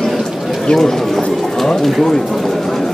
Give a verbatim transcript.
So. Und so.